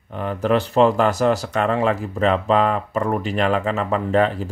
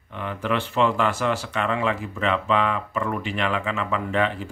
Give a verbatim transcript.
uh, terus voltase sekarang lagi berapa, perlu dinyalakan apa enggak gitu.